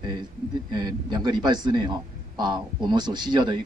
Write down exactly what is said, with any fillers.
呃呃两个礼拜之内哈、哦，把我们所需要的一